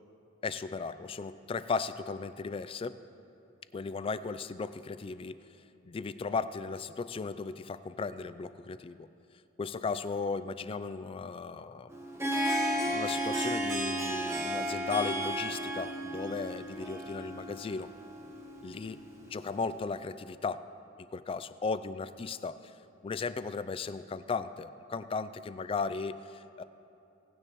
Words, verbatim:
e superarlo. Sono tre fasi totalmente diverse, quindi quando hai questi blocchi creativi devi trovarti nella situazione dove ti fa comprendere il blocco creativo. In questo caso immaginiamo in una, una situazione di aziendale di logistica dove devi riordinare il magazzino. Lì gioca molto la creatività in quel caso, o di un artista. Un esempio potrebbe essere un cantante, un cantante che magari